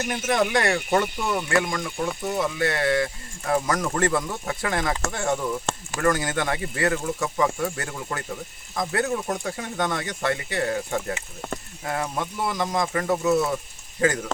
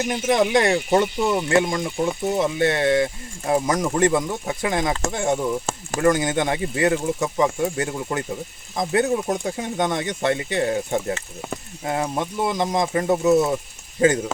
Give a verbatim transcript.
ನಿಂತರೆ ಅಲ್ಲೇ ಕೊಳೆತು ಮೇಲ್ಮಣ್ಣು ಕೊಳೆತು ಅಲ್ಲೇ ಮಣ್ಣು ಹುಳಿ ಬಂದು ತಕ್ಷಣ ಏನಾಗ್ತದೆ ಅದು ಬೆಳವಣಿಗೆ ನಿಧಾನ ಆಗಿ ಬೇರುಗಳು ಕಪ್ಪಾಗ್ತವೆ, ಬೇರುಗಳು ಕೊಳಿತವೆ. ಆ ಬೇರುಗಳು ಕೊಳಿದ ತಕ್ಷಣ ನಿಧಾನವಾಗಿ ಸಾಯಲಿಕ್ಕೆ ಸಾಧ್ಯ ಆಗ್ತದೆ. ಮೊದಲು ನಮ್ಮ ಫ್ರೆಂಡ್ ಒಬ್ಬರು ಹೇಳಿದರು,